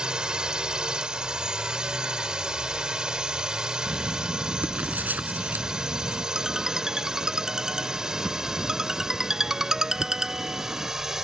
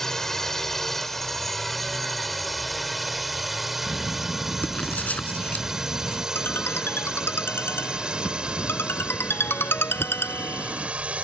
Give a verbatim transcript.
(no speech)